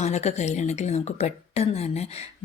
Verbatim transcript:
പാലൊക്കെ കയ്യിലുണ്ടെങ്കിൽ നമുക്ക് പെട്ടെന്ന് തന്നെ